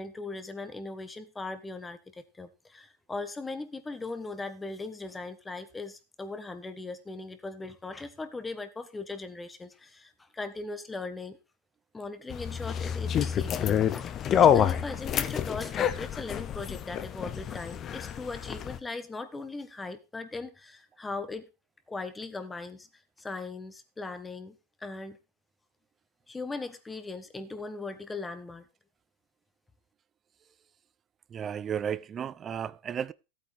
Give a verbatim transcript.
tourism and innovation far beyond architecture. Also, many people don't know that buildings designed life is over one hundred years, meaning it was built not just for today but for future generations. Continuous learning, monitoring ensures its aging safely. चीज़ क्या Burj हुआ है? Khalifa isn't just a tall structure, it's a living project that evolves with time. Its true achievement lies not only in height but in how it quietly combines science, planning, and human experience into one vertical landmark. Yeah, you're right. You know, uh, another